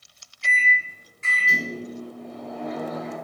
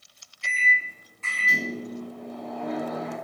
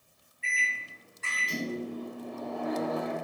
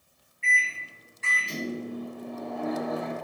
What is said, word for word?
(no speech)